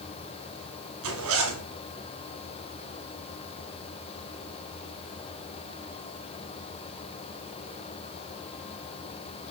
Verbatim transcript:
(no speech)